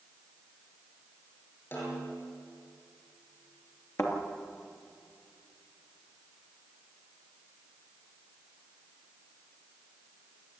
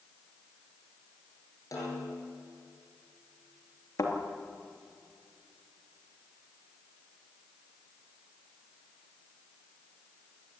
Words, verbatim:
(no speech)